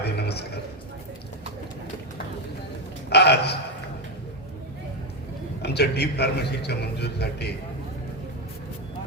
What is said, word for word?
नमस्कार. आज आमच्या डी फार्मसीच्या मंजुरीसाठी